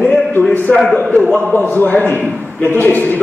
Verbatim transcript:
Ini tulisan Doktor Wahbah Zuhali. Dia tulis di